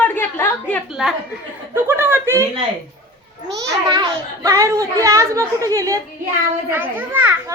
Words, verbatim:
घेतला घेतला तू कुठं होती? बाहेर होती. आज मग कुठे गेले?